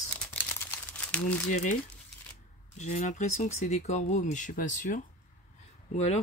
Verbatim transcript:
Vous me direz. J'ai l'impression que c'est des corbeaux, mais je suis pas sûre. Ou alors